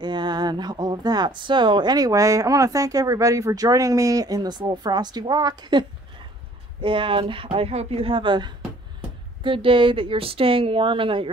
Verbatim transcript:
and all of that. So anyway, I want to thank everybody for joining me in this little frosty walk. And I hope you have a good day, that you're staying warm and that you're